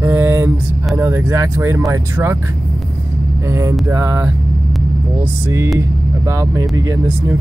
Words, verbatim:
and I know the exact weight of my truck, and uh, we'll see about maybe getting this new